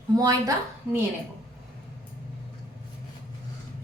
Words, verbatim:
ময়দা নিয়ে নেব।